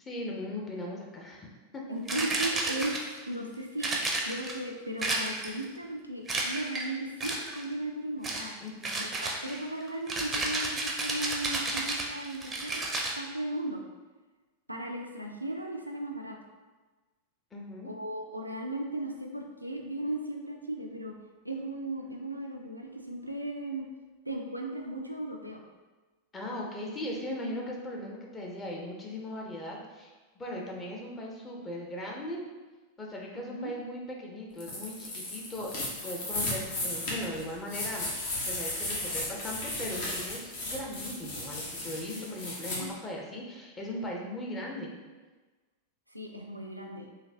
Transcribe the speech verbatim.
Sí, lo mismo opinamos acá. Realmente es, no sé si creo que, pero caracteriza de que claramente siempre hay alguien más. Entonces, pero como realmente una, una parte del mundo, para el extranjero le sale más barato. Ujú. O, o realmente no sé por qué vienen siempre a Chile, pero es un, es uno de los lugares que siempre mm, te encuentras muchos europeos. Ah, ok, sí, es que me imagino que es por lo mismo que te decía, hay muchísima variedad. Bueno, y también es un país súper grande. Costa Rica es un Ujú. país muy pequeñito, es muy chiquitito y puedes conocer, eh, bueno, de igual manera, pues hay que recorrer bastante, pero Chile es grandísimo, a lo que yo he visto, por ejemplo, en un mapa y así, es un país muy grande. Sí, es muy grande.